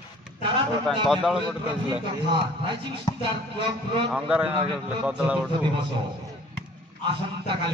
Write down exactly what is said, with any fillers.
କଦଳ ଗୋଟେ ଖେଳୁଥିଲେ ଅଙ୍ଗାର ଖେଳୁଥିଲେ କଦଳ ଗୋଟେ।